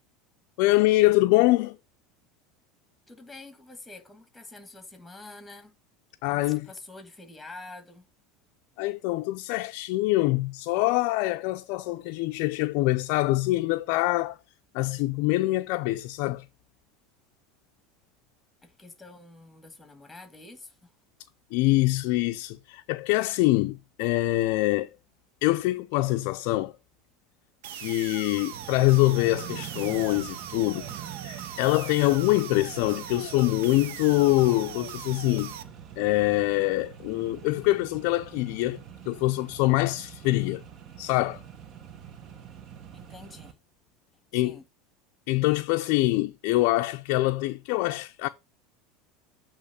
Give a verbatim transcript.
Oi, amiga, tudo bom? Tudo bem com você? Como que tá sendo sua semana? Como que você Ai, passou de feriado? ah, então, tudo certinho. Só ai, aquela situação que a gente já tinha conversado, assim, ainda tá, assim, comendo minha cabeça, sabe? A questão da sua namorada, é isso? Isso, isso. É porque, assim, é, eu fico com a sensação que, para resolver as questões e tudo, ela tem alguma impressão de que eu sou muito, como se fosse assim, é, um- eu fico com a impressão que ela queria que eu fosse uma pessoa mais fria, sabe? Entendi. Sim. Então, tipo assim, eu acho que ela tem. Que eu acho.